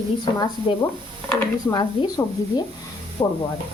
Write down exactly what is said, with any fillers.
ইলিশ মাছ দেবো, ইলিশ মাছ দিয়ে সবজি দিয়ে করবো আর